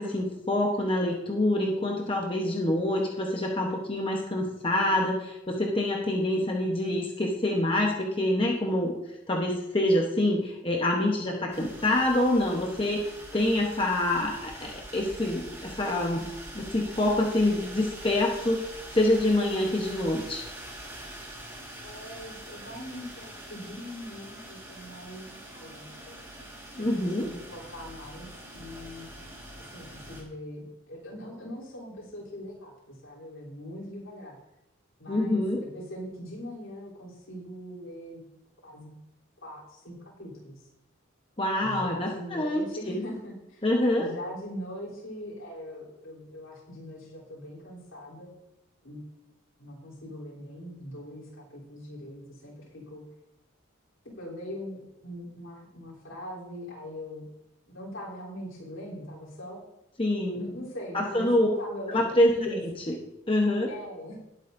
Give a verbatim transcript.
assim, foco na leitura, enquanto talvez de noite, que você já está um pouquinho mais cansada, você tem a tendência ali de esquecer mais, porque, né, como talvez seja assim, eh, a mente já está cansada ou não? Você tem essa, eh, esse, essa, esse foco assim, desperto, seja de manhã que de noite? Uhum. Eu não eu não sou uma pessoa que lê rápido, sabe, eu leio muito devagar, mas eu Uhum. percebo que de manhã eu consigo ler quase quatro, cinco capítulos. Uau, é Já de noite bastante. Aham. já de noite, eh, eu eu acho que de noite eu já estou bem cansada e não consigo ler nem dois capítulos direito, eu sempre fico tipo, eu leio um um uma uma frase, aí eu não estava realmente lendo, estava só não Sim, não sei, parece que não passando estava tela lendo, mas presente. Aham. é.